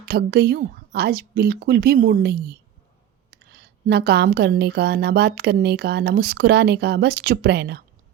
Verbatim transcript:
थक गई हूँ, आज बिल्कुल भी मूड नहीं है, ना काम करने का, ना बात करने का, ना मुस्कुराने का, बस चुप रहना।